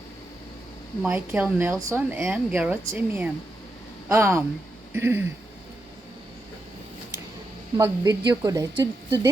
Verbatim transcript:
Michael Nelson and Garrett Emiem. Um, mag-video ko dahil. Today